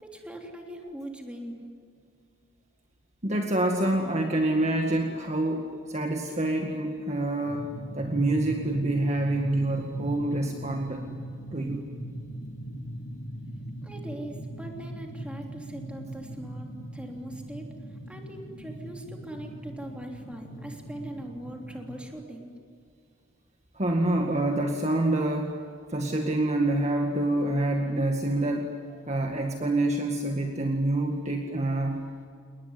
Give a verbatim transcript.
which felt like a huge win. That's awesome. I can imagine how satisfying uh, that music will be having your home respond to you. It is, but then I tried to set up the smart thermostat and it refused to connect to the Wi Fi. I spent an hour troubleshooting. Oh no, uh, that sound uh, frustrating and I have to add uh, similar uh, explanations with a new tech. Uh,